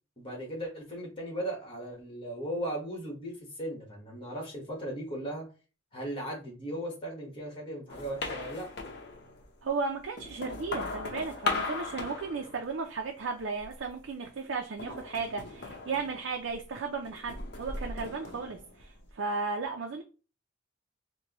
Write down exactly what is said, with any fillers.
وبعد كده الفيلم التاني بدأ على ال- وهو عجوز وكبير في السن، فاحنا ما نعرفش الفترة دي كلها هل اللي عدت دي هو استخدم فيها خاتم في حاجة وحشة ولا لا. هو ما كانش شرير، خلي بالك، ما اظنش انه ممكن يستخدمها في حاجات هبله، يعني مثلا ممكن يختفي عشان ياخد حاجه، يعمل حاجه، يستخبى من حد. هو كان غلبان خالص، فلا ما اظن